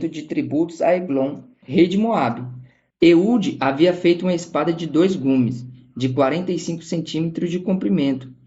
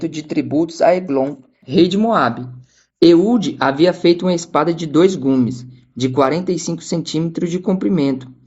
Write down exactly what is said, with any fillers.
de tributos a Eglon, rei de Moabe. Eude havia feito uma espada de dois gumes, de quarenta e cinco centímetros de comprimento,